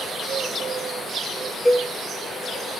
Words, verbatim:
(no speech)